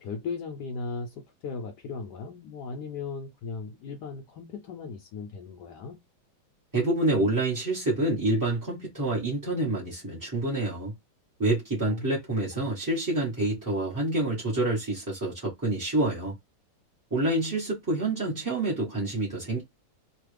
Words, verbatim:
별도의 장비나 소프트웨어가 필요한 거야? 뭐 아니면 그냥 일반 컴퓨터만 있으면 되는 거야? 대부분의 온라인 실습은 일반 컴퓨터와 인터넷만 있으면 충분해요. 웹 기반 플랫폼에서 실시간 데이터와 환경을 조절할 수 있어서 접근이 쉬워요. 온라인 실습 후 현장 체험에도 관심이 더 생깁니다.